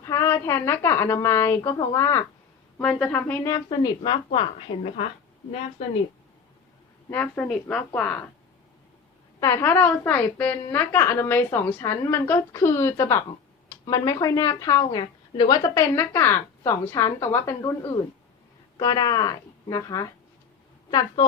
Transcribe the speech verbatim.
ผ้าแทนหน้ากากอนามัยก็เพราะว่ามันจะทำให้แนบสนิทมากกว่าเห็นไหมคะแนบสนิทแนบสนิทมากกว่าแต่ถ้าเราใส่เป็นหน้ากากอนามัยสองชั้นมันก็คือจะแบบมันไม่ค่อยแนบเท่าไงหรือว่าจะเป็นหน้ากากสองชั้นแต่ว่าเป็นรุ่นอื่นก็ได้นะคะจัดโซ